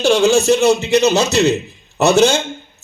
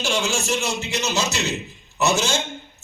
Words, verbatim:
ನಾವೆಲ್ಲ ಸೇರಿ ನಾವು ಟಿಕೆಟ್ ಮಾಡ್ತೀವಿ. ಆದ್ರೆ